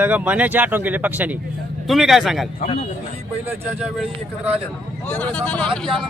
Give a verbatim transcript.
मनाची आठवण केली पक्षाने, तुम्ही काय सांगाल? बैलाच्या ज्या वेळी एकत्र आल्या त्यावेळेस